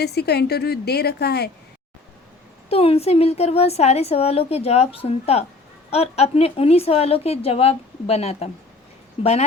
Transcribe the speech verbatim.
UPSC का interview दे रखा है तो उनसे मिलकर वह सारे सवालों के जवाब सुनता और अपने उन्हीं सवालों के जवाब बनाता बना